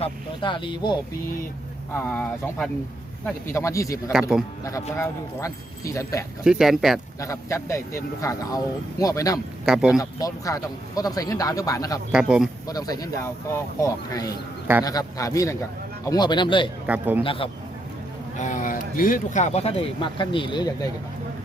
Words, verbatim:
ครับโตโยต้ารีโวปีอ่าสองพันน่าจะปีสองพันยี่สิบนะครับครับผมนะครับราคาอยู่ประมาณสี่แสนแปดสี่แสนแปดนะครับจัดได้เต็มลูกค้าก็เอาง้อไปนั่มครับผมเพราะลูกค้าต้องก็ต้องใส่เงินดาวเจ้าบาทนะครับครับผมก็ต้องใส่เงินดาวก็พอกให้นะครับถามีนั่นก็เอาง้อไปนั่มเลยครับผมนะครับอ่าหรือลูกค้าเพราะถ้าได้มักขั้นนี้หรืออยากได้